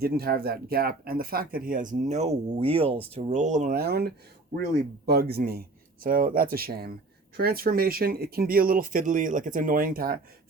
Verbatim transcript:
didn't have that gap. And the fact that he has no wheels to roll him around really bugs me. So that's a shame. Transformation, it can be a little fiddly, like it's annoying to